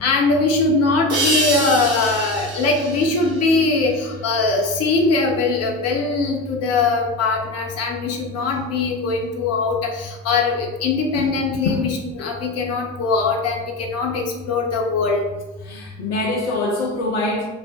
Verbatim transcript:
and we should not be uh, like we should be uh, seeing uh, well uh, well to the partners, and we should not be going to out or independently. We should uh, we cannot go out and we cannot explore the world. Marriage also provides